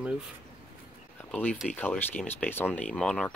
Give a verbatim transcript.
move. I believe the color scheme is based on the Monarch